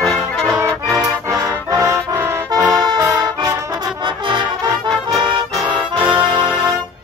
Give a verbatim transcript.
(no speech)